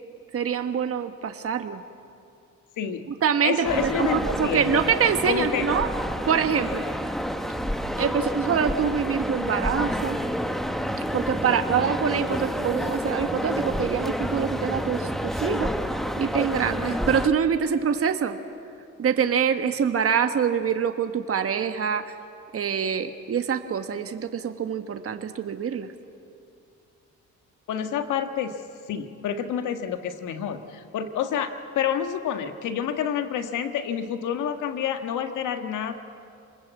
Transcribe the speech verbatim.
serían buenos pasarlo. Sí. Justamente, eso, eso, como, eso, porque sí. No que te enseñan, okay. ¿No? Por ejemplo, el proceso de tú vivir tu embarazo, porque para, vamos a poner hipotético, porque ya no y te engrandan, pero tú no viviste ese proceso de tener ese embarazo, de vivirlo con tu pareja, eh, y esas cosas, yo siento que son como importantes tú vivirlas. Bueno, esa parte sí, pero es que tú me estás diciendo que es mejor. Porque, o sea, pero vamos a suponer que yo me quedo en el presente y mi futuro no va a cambiar, no va a alterar nada.